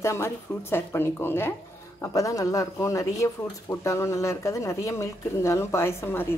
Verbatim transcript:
இந்த மாதிரி fruits add பண்ணிக்கோங்க. அப்போ தான் நல்லாயிருக்கும். நிறைய ஃப்ரூட்ஸ் போட்டாலும் நல்லா இருக்காது, நிறைய மில்க் இருந்தாலும் பாயசம் மாதிரி